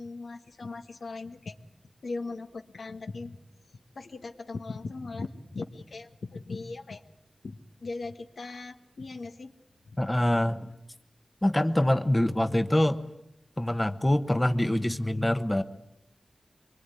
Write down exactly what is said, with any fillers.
mahasiswa-mahasiswa lain tuh kayak beliau menakutkan, tapi pas kita ketemu langsung malah jadi kayak lebih apa ya, jaga kita, iya nggak sih? Heeh. Nah kan teman dulu waktu itu temen aku pernah diuji seminar, Mbak.